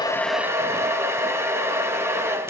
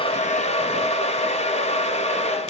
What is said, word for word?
(no speech)